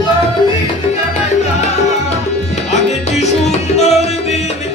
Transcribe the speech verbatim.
(no speech)